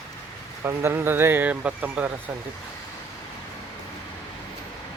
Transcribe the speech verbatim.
പന്ത്രണ്ടര എൺപത്തൊമ്പതര സെൻറ്റ്.